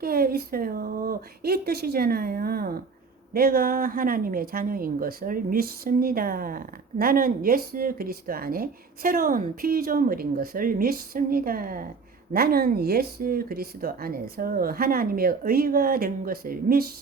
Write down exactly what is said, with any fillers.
함께 있어요. 이 뜻이잖아요. 내가 하나님의 자녀인 것을 믿습니다. 나는 예수 그리스도 안에 새로운 피조물인 것을 믿습니다. 나는 예수 그리스도 안에서 하나님의 의가 된 것을 믿습니다.